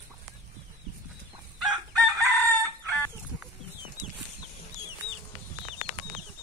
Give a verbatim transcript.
(no speech)